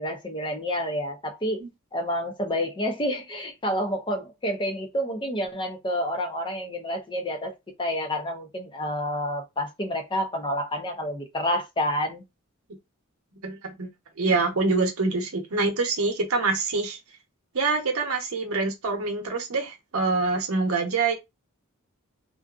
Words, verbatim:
generasi milenial ya. Tapi emang sebaiknya sih kalau mau campaign itu mungkin jangan ke orang-orang yang generasinya di atas kita ya, karena mungkin uh, pasti mereka penolakannya akan lebih keras kan. Benar-benar. Iya, aku juga setuju sih. Nah itu sih kita masih ya kita masih brainstorming terus deh. Uh, semoga aja